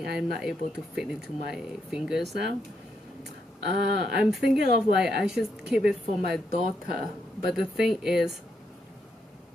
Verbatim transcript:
I'm not able to fit into my fingers now. Uh, I'm thinking of like I should keep it for my daughter, but the thing is